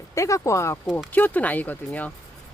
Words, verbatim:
떼 갖고 와갖고 키웠던 아이거든요.